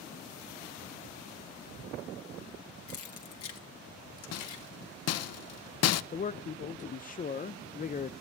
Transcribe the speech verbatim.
The work people, to be sure, rigor